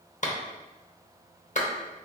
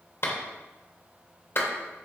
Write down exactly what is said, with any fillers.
(no speech)